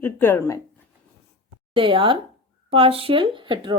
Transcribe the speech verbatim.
requirement. They are partial heterodyne.